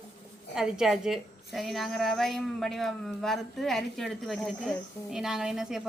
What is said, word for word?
அரிச்சாச்சு. சரி, நாங்கள் ரவையும் வடிவம் வறுத்து அரிச்சு எடுத்து வச்சிருக்கு. நாங்கள் என்ன செய்ய